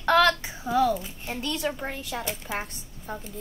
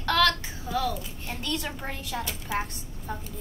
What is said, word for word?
a code. And these are Burning Shadows packs, Falcon D.